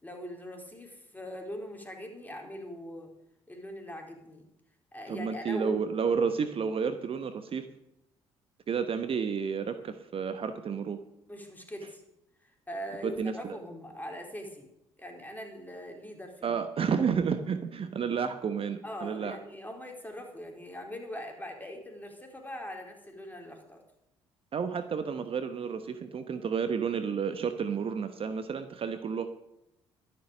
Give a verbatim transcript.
لو الرصيف لونه مش عاجبني اعمله اللون اللي عاجبني. طب ما يعني انت انا لو و... لو الرصيف لو غيرت لون الرصيف انت كده هتعملي ربكة في حركة المرور. مش مشكلتي، آه، هتودي الناس في يتصرفوا ده. هم على اساسي، يعني انا الليدر فيهم. اه. انا اللي هحكم هنا، انا اه اللي هحكم. يعني هم يتصرفوا، يعني يعملوا بقى بقى- بقيه الرصيفه بقى على نفس اللون اللي اخترته. او حتى بدل ما تغيري لون الرصيف انت ممكن تغيري لون ال- اشارة المرور نفسها، مثلا تخلي كله